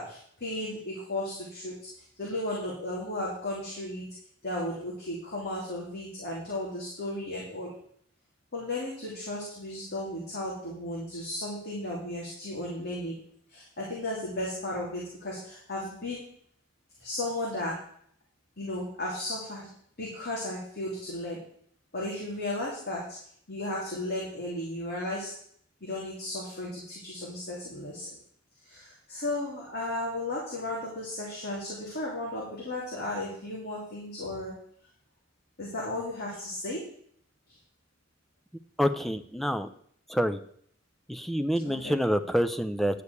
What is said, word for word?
paid a course to truth. The only one uh, who have gone through it that would okay come out of it and tell the story and all. But learning to trust wisdom without the wounds is something that we are still on learning. I think that's the best part of it because I've been someone that, you know, I've suffered because I failed to learn. But if you realize that you have to learn early, you realize you don't need suffering to teach you some certain lesson. So uh, we'd like to round up this session. So before I round up, would you like to add a few more things, or is that all you have to say? Okay, now, sorry. You see, you made mention Okay. of a person that